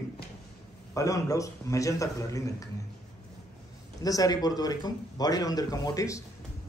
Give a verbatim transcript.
Balloon blouse magenta கலர்லையும் இருக்குங்க. இந்த சாரீ பொறுத்த வரைக்கும் பாடியில் வந்திருக்க மோட்டிவ்ஸ்